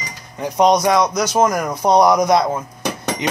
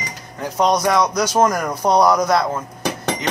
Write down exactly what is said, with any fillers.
and it falls out this one, and it'll fall out of that one.